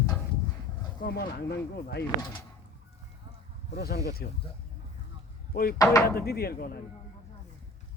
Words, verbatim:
कमल हाङदाङको भाइ रोशन रोशनको थियो। पहिला त दिदीहरूको होला नि।